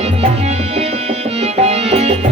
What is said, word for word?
(no speech)